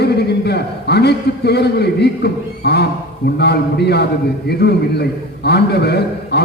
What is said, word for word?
விடுகின்ற அனைத்து துயரங்களை நீக்கும். ஆம், உன்னால் முடியாதது எதுவும் இல்லை. ஆண்டவர்